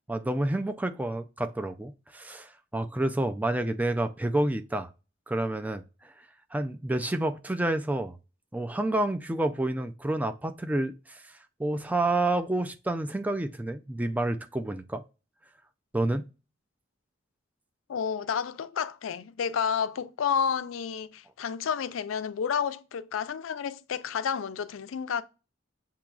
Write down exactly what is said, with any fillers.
아, 너무 행복할 것 같더라고. 아, 그래서 만약에 내가 백억이 있다. 그러면은 한 몇십억 투자해서 어, 한강 뷰가 보이는 그런 아파트를 어, 사고 싶다는 생각이 드네. 네 말을 듣고 보니까. 너는? 어, 나도 똑같아. 내가 복권이 당첨이 되면 뭘 하고 싶을까 상상을 했을 때 가장 먼저 든 생각이